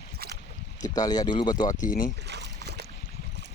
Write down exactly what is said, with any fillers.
Kita lihat dulu batu aki ini.